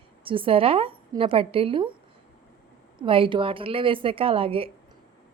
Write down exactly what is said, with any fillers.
చూసారా నా పట్టీలు వైట్ వాటర్లో వేసాక అలాగే